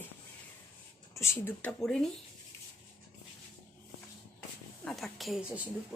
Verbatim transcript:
একটু সিঁদুরটা পরে নি, না থাক খেয়েছে সিঁদুর।